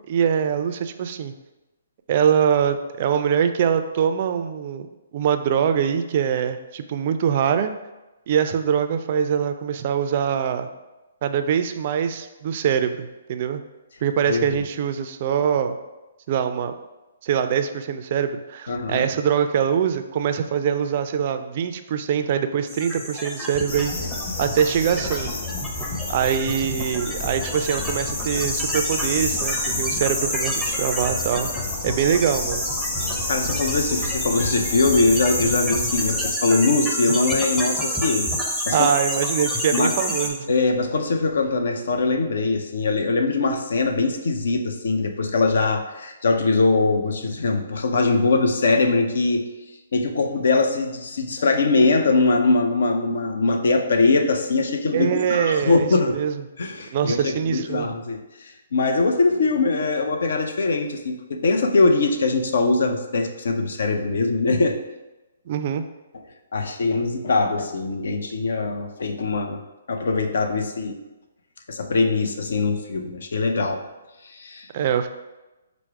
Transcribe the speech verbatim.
E é, a Lúcia, tipo assim, ela é uma mulher que ela toma um- uma droga aí que é, tipo, muito rara, e essa droga faz ela começar a usar cada vez mais do cérebro, entendeu? Porque parece que a Entendi. gente usa só, sei lá, uma, sei lá, dez por cento do cérebro. Aí Aham. essa droga que ela usa começa a fazer ela usar, sei lá, vinte por cento, aí depois trinta por cento do cérebro, aí, até chegar a cem. Aí, aí, tipo assim, ela começa a ter superpoderes, né? Porque o cérebro começa a destravar e tal. É bem legal, mano. Cara, você falou desse, você falou desse filme, eu já, eu já vi assim, você falou Lucy, eu não, le- não associei. Mas quando, Ah, imaginei, porque é bem mas, famoso. é, mas quando você foi contando a história, eu lembrei, assim, eu, le- eu lembro de uma cena bem esquisita, assim, depois que ela já, já utilizou uma porcentagem boa do cérebro, em que, em que o corpo dela se, se desfragmenta numa, numa, numa, numa, numa teia preta, assim, achei aquilo bem É, é isso bizarro. mesmo. Eu Nossa, é achei aquilo sinistro, né? bizarro, assim. Mas eu gostei do filme, é uma pegada diferente, assim, porque tem essa teoria de que a gente só usa dez por cento do cérebro mesmo, né? Uhum. Achei inusitado, assim, ninguém tinha feito uma, aproveitado esse, essa premissa, assim, num filme, achei legal. É,